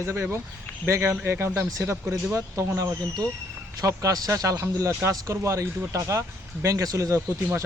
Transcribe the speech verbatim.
যাবে এবং ব্যাংক অ্যাকাউন্টটা আমি সেট আপ করে দেবো। তখন আমার কিন্তু সব কাজ শেষ, আলহামদুলিল্লাহ কাজ করবো আর ইউটিউবের টাকা ব্যাংকে চলে যাবে প্রতি মাসে।